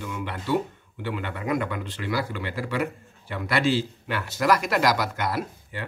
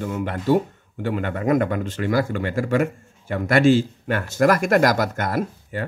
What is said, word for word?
membantu untuk mendapatkan delapan ratus lima kilometer per jam tadi. Nah, setelah kita dapatkan ya,